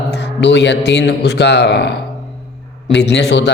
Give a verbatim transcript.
दो या तीन उसका बिजनेस होता